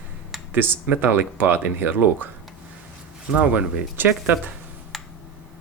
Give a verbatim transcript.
this metallic part in here, look. Now when we check that,